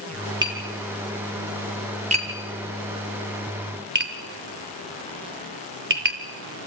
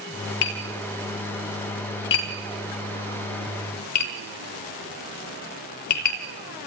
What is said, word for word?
(no speech)